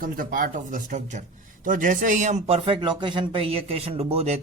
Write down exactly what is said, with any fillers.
becomes the part of the structure. तो जैसे ही हम परफेक्ट लोकेशन पे ये क्वेश्चन डुबो देते